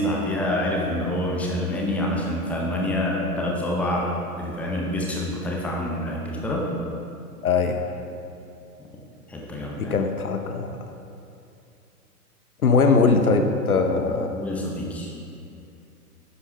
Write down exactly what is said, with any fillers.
بعديها عرف ان هو مش الماني علشان في المانيا ثلاث صوابع بتتعمل بجستشرز مختلفه عن انجلترا. ايوه حته جامده دي كانت حركه. المهم قول لي طيب انت قول يا صديقي